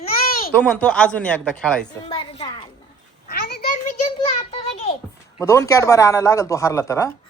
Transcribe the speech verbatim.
तो म्हणतो अजून एकदा खेळायचं. आणि जर मी जिंकलो आता लगेच मग दोन कॅडबरी आणायला लागल. तू हारला तर. हा